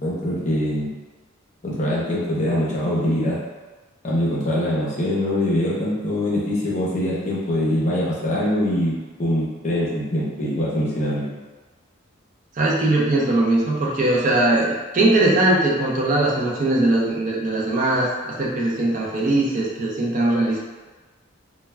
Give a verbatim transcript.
Porque controlar el tiempo te da mucha más utilidad. En cambio, controlar las emociones no le veo tanto beneficio como sería el tiempo de que vaya a pasar algo y pum, frenes el tiempo y pueda solucionarlo. Sabes que yo pienso lo mismo, porque, o sea, qué interesante controlar las emociones de las, de, de las demás, hacer que se sientan felices, que se sientan realizados